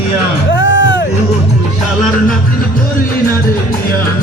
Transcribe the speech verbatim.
শালার নাতি করি না রে